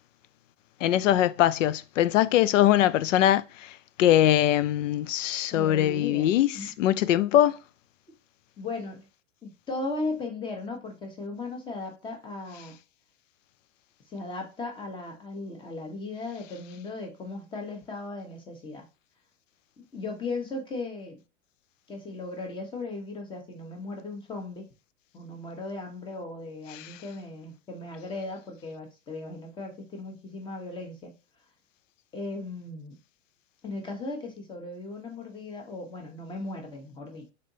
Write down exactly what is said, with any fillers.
en esos espacios. ¿Pensás que sos una persona que mm, sobrevivís mucho tiempo? Bueno, todo va a depender, ¿no? Porque el ser humano se adapta a, se adapta a la, al- a la vida dependiendo de cómo está el estado de necesidad. Yo pienso que, que si lograría sobrevivir, o sea, si no me muerde un zombie, o no muero de hambre o de alguien que me, que me agreda, porque va- te imagino que va a existir muchísima violencia. em, en el caso de que si sobrevivo a una mordida, o bueno, no me muerden, mejor dicho,